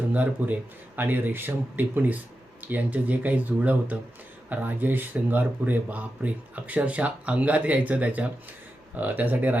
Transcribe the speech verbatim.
श्रृंगारपुरे आणि रेशम टिपणीस यांचं जे काही जुळलं होतं, राजेश श्रृंगारपुरे, बापरे, अक्षरशः अंगात यायचं त्याच्या. त्यासाठी